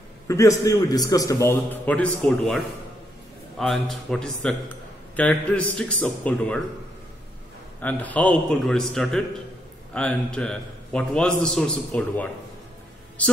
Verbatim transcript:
Previously we discussed about what is Cold War and what is the characteristics of Cold War and how Cold War started and uh, what was the source of Cold War.